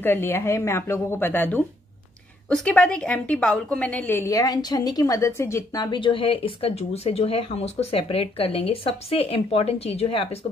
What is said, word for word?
कर लिया है, मैं आप लोगों को बता दूं। उसके बाद एक एम्प्टी बाउल को मैंने ले लिया है एंड छन्नी की मदद से जितना भी जो है इसका जूस है जो है हम उसको सेपरेट कर लेंगे। सबसे इम्पोर्टेंट चीज जो है आप इसको